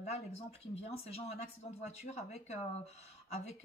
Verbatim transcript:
Là, l'exemple qui me vient, c'est genre un accident de voiture avec, euh, avec